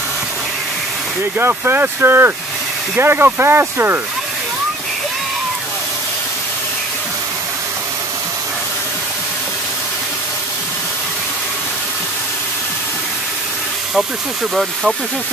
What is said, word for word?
Here you go, faster. You gotta go faster. Help your sister, bud. Help your sister.